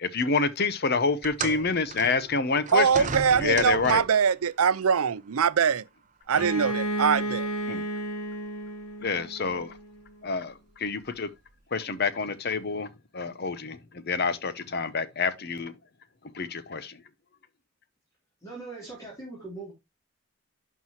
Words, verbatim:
If you want to teach for the whole fifteen minutes, ask him one question. Oh, okay, I didn't yeah, know. Right. My bad. I'm wrong. My bad. I didn't know that. I bet. Hmm. Yeah. So, uh, can you put your question back on the table, uh, O G, and then I'll start your time back after you complete your question. No, no, no. It's okay. I think we can move.